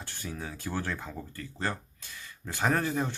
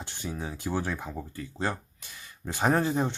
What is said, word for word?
맞출 수 있는 기본적인 방법이 또 있고요. 사 년제 대학을